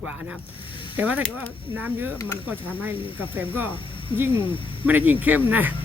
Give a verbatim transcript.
กว่านะครับแต่ว่าถ้าเกิดว่าน้ำเยอะมันก็จะทำให้กาแฟก็ยิ่งไม่ได้ยิ่งเข้มนะ